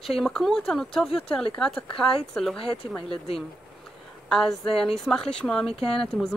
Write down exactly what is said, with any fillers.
שימקמו אותנו טוב יותר לקראת הקיץ הלוהט עם הילדים. אז אני אשמח לשמוע מכן, אתם מוזמנים